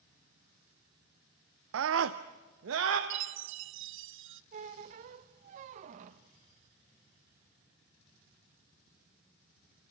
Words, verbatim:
Ah! Ah!